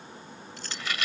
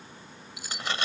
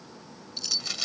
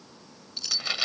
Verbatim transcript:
(no speech)